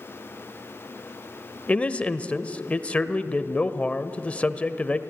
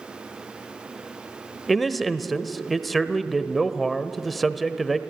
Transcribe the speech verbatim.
In this instance, it certainly did no harm to the subject of